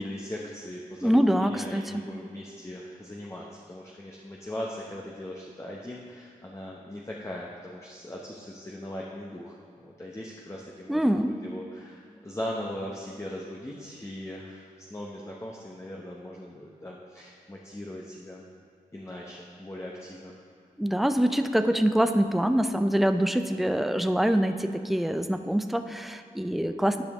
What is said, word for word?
или секции по Ну да, зарубке, и кстати. будем вместе заниматься. Потому что, конечно, мотивация, когда ты делаешь что-то один, она не такая, потому что с отсутствует соревновательный дух. Вот, а здесь как раз таки можно М. будет его заново в себе разбудить, и с новыми знакомствами, наверно, можно будет, да, мотивировать себя иначе, более активно. Да, звучит как очень классный план. На самом деле от души тебе желаю найти такие знакомства. И классно